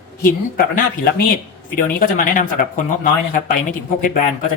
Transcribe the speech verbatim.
หินปรับระนาบหินรับมีดวิดีโอนี้ก็จะมาแนะนำสำหรับคนงบน้อยนะครับไปไม่ถึงพวกเพชรแบรนด์ก็จะ